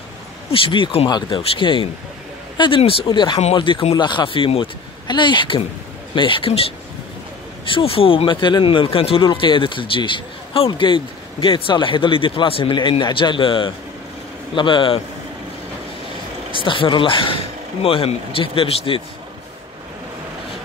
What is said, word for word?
واش بيكم هكذا؟ واش كاين؟ هذا المسؤول يرحم والديكم ولا خاف يموت علاه يحكم ما يحكمش؟ شوفوا مثلا كان تولوا لقياده الجيش، هاو القايد قايد صالح يضل يديبلاسي من عين عجال لا استغفر الله. المهم جهه باب جديد